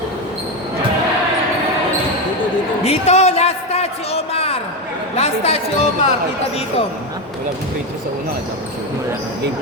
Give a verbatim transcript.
Dito, last touch si Omar. Last touch si Omar. Kita dito. Wala pong free throw sa una.